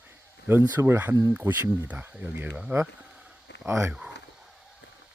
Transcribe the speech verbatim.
연습을 한 곳입니다. 여기가. 아유.